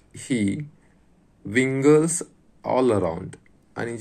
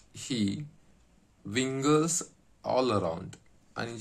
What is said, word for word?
ही विंगल्स all around आणि